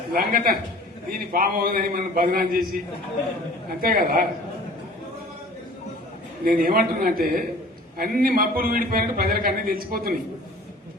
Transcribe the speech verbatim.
లంగట దీని farm house అని మనం బదనాం చేసి అంతే కదా. నేను ఏమంటున్నా అంటే అన్ని మబ్బులు వీడిపోయినట్టు ప్రజలకు అన్ని తెలిసిపోతున్నాయి.